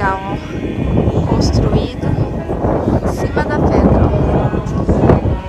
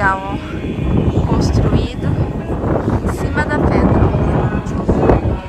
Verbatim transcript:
construído em cima da pedra.